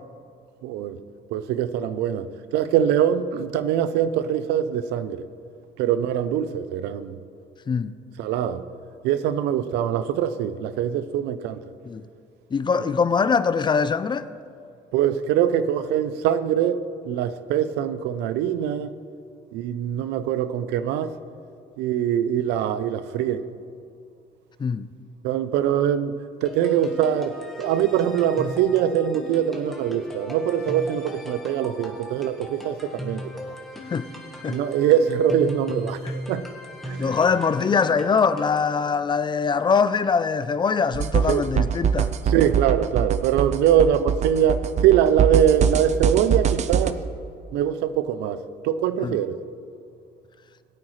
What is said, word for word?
Joder, pues sí que estarán buenas. Claro, es que el León también hacían torrijas de sangre, pero no eran dulces, eran mm. saladas. Y esas no me gustaban, las otras sí, las que dices tú me encantan. ¿Y, co ¿Y cómo es la torrija de sangre? Pues creo que cogen sangre, la espesan con harina y no me acuerdo con qué más, y, y, la, y la fríen. Mm. Pero, pero te tiene que gustar. A mí, por ejemplo, la morcilla es el embutido que menos me gusta. No por el sabor, sino porque se me pega los dientes. Entonces la torrija esa también. No, y ese rollo no me va. No, joder, morcillas hay dos. La, la de arroz y la de cebolla son totalmente distintas. Sí, claro, claro. Pero yo la morcilla... Sí, la, la, de, la de cebolla quizás me gusta un poco más. ¿Tú cuál prefieres?